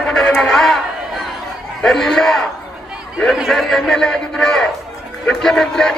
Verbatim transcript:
ఢిల్లీలో ఏడుసారి ఎమ్మెల్యే ಆಗಿದ್ರು, ముఖ్యమంత్రి